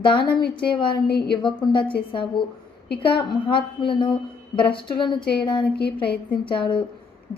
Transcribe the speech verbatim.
దానం ఇచ్చేవారిని ఇవ్వకుండా చేశావు. ఇక మహాత్ములను భ్రష్టులను చేయడానికి ప్రయత్నించాడు.